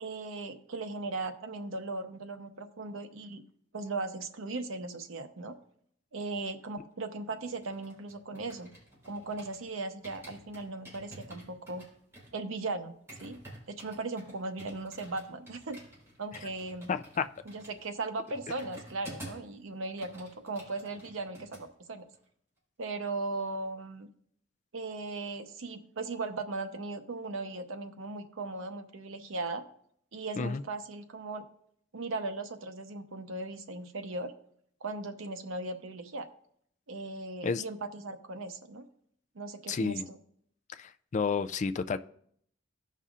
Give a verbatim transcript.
eh, que le genera también dolor, un dolor muy profundo y pues lo hace excluirse de la sociedad, ¿no? Eh, como que creo que empaticé también incluso con eso, como con esas ideas y ya al final no me parecía tampoco el villano, ¿sí? De hecho me parecía un poco más villano, no sé, Batman, aunque yo sé que salva personas, claro, ¿no? Y, y uno diría, ¿cómo, ¿cómo puede ser el villano el que salva personas? Pero eh, sí, pues igual Batman ha tenido, tuvo una vida también como muy cómoda, muy privilegiada, y es muy Ujú. fácil como mirar a los otros desde un punto de vista inferior cuando tienes una vida privilegiada, eh, y Es, empatizar con eso, ¿no? No sé qué opinas sí, tú. no, sí, total.